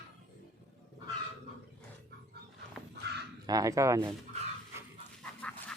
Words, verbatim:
Ah, ikaw ano?